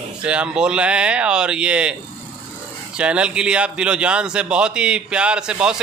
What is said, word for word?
से हम बोल रहे हैं और ये चैनल के लिए आप दिलो जान से बहुत ही प्यार से बहुत से